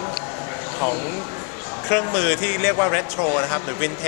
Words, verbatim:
ของเครื่องมือที่เรียกว่าเรโทรนะครับหรือวินเท